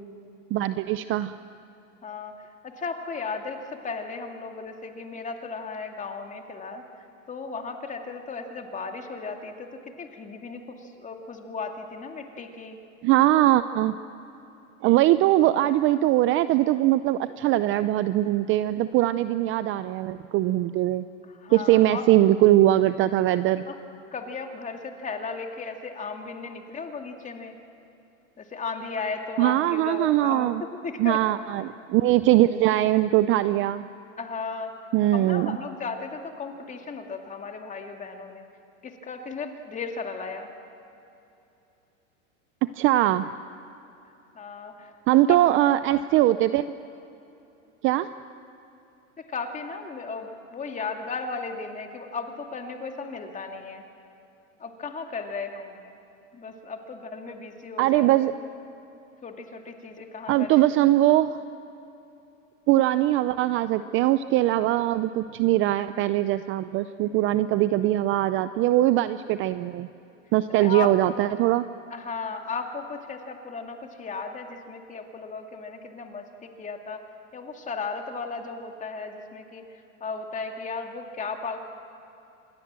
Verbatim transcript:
बारिश का। हाँ, अच्छा आपको याद है जैसे पहले हम लोग, जैसे कि मेरा तो रहा है गांव में फिलहाल, तो वहां पे रहते थे तो वैसे जब बारिश हो जाती थी तो कितनी भीनी भीनी खुशबू आती थी ना मिट्टी की। हाँ, वही तो वो- आज वही तो हो रहा है, तभी तो मतलब अच्छा लग रहा है बहुत घूमते, मतलब पुराने दिन याद आ रहे हैं मेरे को घूमते हुए, कि हाँ। सेम ऐसे ही बिल्कुल हुआ करता था वेदर। और कभी आप घर से थैला लेके ऐसे आम बीनने निकले हो बगीचे में, जैसे आंधी आए तो आम हाँ गिर हाँ रहा हाँ होगा हाँ। निकले हो? हाँ, नीचे गिर जाए उनको उठा लिया। हाँ। हम ना हम हम्म। लोग जाते थे तो कंपटीशन होता था हमारे भाइयों बहनों में, किसका किसने ढेर सारा लाया। अच्छा। हाँ। तो हम तो सब अ, ऐसे होते थे। क्या? से काफी ना अ, वो यादगार वाले दिन है कि अब तो करने को ऐसा मिलता नहीं है। अब कहाँ कर रहे हैं हम, बस अब तो घर में बिजी हो अरे सब। बस, छोटी छोटी चीजें कहाँ अब तो करने को बस हम वो मिलती। पुरानी हवा खा सकते हैं, उसके अलावा अब कुछ नहीं रहा है पहले जैसा। अब बस वो पुरानी कभी कभी हवा आ जाती है, वो भी बारिश के टाइम में। जैसे नॉस्टैल्जिया हो आप, जाता है थोड़ा। हाँ आपको कुछ ऐसा पुराना कुछ याद है जिसमें कि आपको लगा हो कि मैंने कितना मस्ती किया था, या वो शरारत वाला जो होता है जिसमें कि अ, होता है कि यार वो क्या पा